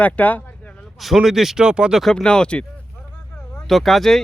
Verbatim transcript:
একটা সুনির্দিষ্ট পদক্ষেপ নেওয়া উচিত। তো কাজেই